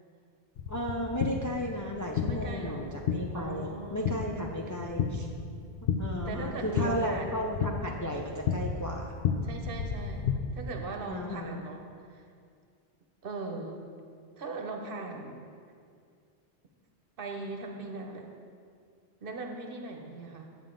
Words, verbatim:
เออไม่ได้ใกล้นะหลายชั่วโมงอยู่จากนี้ไปไม่ใกล้ค่ะไม่ใกล้เออแต่ถ้าเกิดถ้าเราเข้าทางหัดใหญ่มันจะใกล้กว่าใช่ใช่ใช่ถ้าเกิดว่าเราผ่านเนาะเออถ้าเกิดเราผ่านไปทางปีนังแนะนำให้ที่ไหนนะคะ